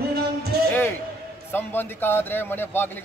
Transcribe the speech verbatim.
ಸಂಬಂಧಿಕ ಆದ್ರೆ ಮನೆ ಬಾಗಿಲಿಗೆ